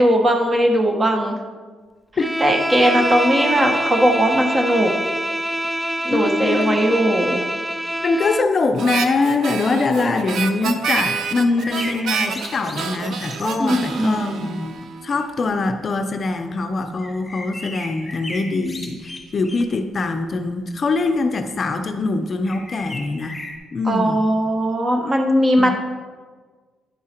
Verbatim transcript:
ดูบ้างไม่ได้ดูบ้างแต่เกย์นะตรงนี้แบบเขาบอกว่ามันสนุกดูเซฟไว้อยู่มันก็สนุกนะแต่ว่าดาราเดี๋ยวนี้จากมันเป็นเป็นอะไรที่เก่าแล้วนะแต่ก็แต่ก็ชอบตัวตัวแสดงเขาอะเขาเขาแสดงกันได้ดีคือพี่ติดตามจนเขาเล่นกันจากสาวจากหนุ่มจนเขาแก่เลยนะอ๋อมันมีมา